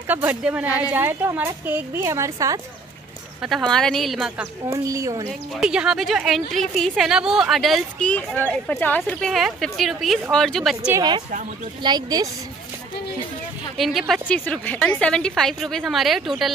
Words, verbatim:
का बर्थडे मनाया जाए तो हमारा केक भी है हमारे साथ, मतलब हमारा नहीं, इल्मा का, ओनली ओन। यहाँ पे जो एंट्री फीस है ना वो अडल्ट की पचास रुपए है, फिफ्टी रुपीज, और जो बच्चे हैं लाइक दिस इनके पच्चीस रुपए, वन सेवेंटी फाइव रुपीज हमारे टोटल